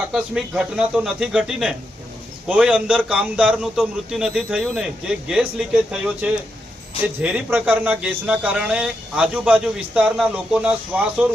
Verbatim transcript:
આકસ્મિક ઘટના તો નથી ઘટી ને, કોઈ અંદર કામદારનું તો મૃત્યુ નથી થયું ને. જે ગેસ લીકેજ થયો છે એ ઝેરી પ્રકારના ગેસના કારણે આજુબાજુ વિસ્તારના લોકોના શ્વાસો